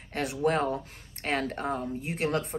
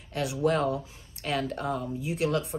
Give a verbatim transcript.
as well. And um, you can look for